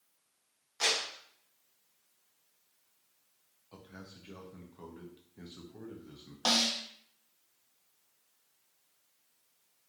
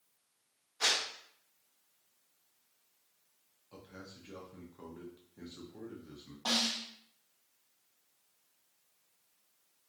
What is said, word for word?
A passage often quoted in support of this